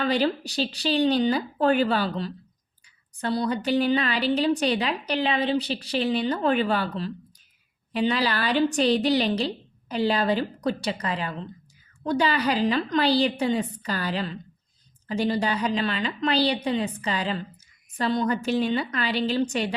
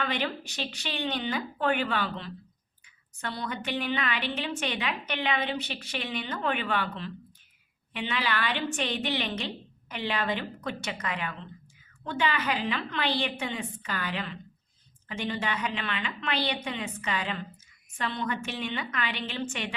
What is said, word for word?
എല്ലാവരും ശിക്ഷയിൽ നിന്ന് ഒഴിവാകും. സമൂഹത്തിൽ നിന്ന് ആരെങ്കിലും ചെയ്താൽ എല്ലാവരും ശിക്ഷയിൽ നിന്ന് ഒഴിവാകും. എന്നാൽ ആരും ചെയ്തില്ലെങ്കിൽ എല്ലാവരും കുറ്റക്കാരാകും. ഉദാഹരണം മയ്യത്ത് നിസ്കാരം. അതിനുദാഹരണമാണ് മയ്യത്ത് നിസ്കാരം. സമൂഹത്തിൽ നിന്ന് ആരെങ്കിലും ചെയ്താൽ